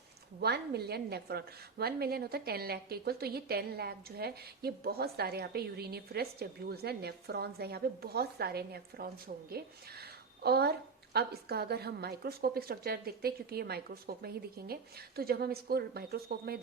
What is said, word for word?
One million nephron, one million होता है ten lakh के इक्वल, तो ये टेन लाख जो है ये बहुत सारे यहाँ पे यूरिनिफरस ट्यूब्यूल्स है, नेफ्रॉन्स है, यहाँ पे बहुत सारे नेफ्रॉन्स होंगे। और अब इसका अगर हम माइक्रोस्कोपिक स्ट्रक्चर देखते हैं, क्योंकि ये माइक्रोस्कोप में ही दिखेंगे, तो जब हम इसको माइक्रोस्कोप में